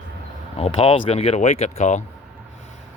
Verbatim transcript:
Well, Paul's going to get a wake-up call.